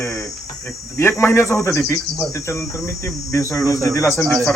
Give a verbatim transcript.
एक महिन्याचं होतं ते पीक. त्याच्यानंतर मी ते भेसळ डोस दिला संदीप सर